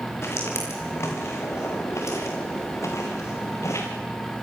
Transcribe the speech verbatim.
(no speech)